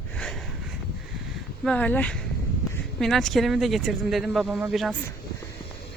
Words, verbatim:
Böyle Minaj Kerem'i de getirdim dedim babama biraz